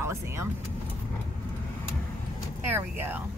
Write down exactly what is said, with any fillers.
Coliseum. There we go.